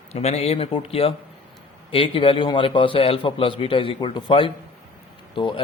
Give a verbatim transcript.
तो मैंने ए में पुट किया, ए की वैल्यू हमारे पास है alpha plus beta is equal to five, तो